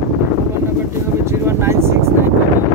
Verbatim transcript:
mobile নাম্বারটি হবে zero one nine six nine